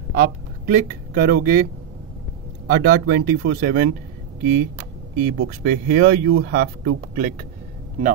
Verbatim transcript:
आप क्लिक करोगे अड्डा ट्वेंटी फोर सेवन की ई बुक्स पे। Here you have to click